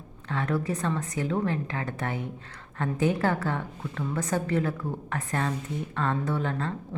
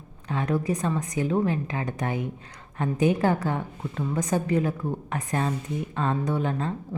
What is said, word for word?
ఆరోగ్య సమస్యలు వెంటాడతాయి. అంతేకాక కుటుంబ సభ్యులకు అశాంతి, ఆందోళన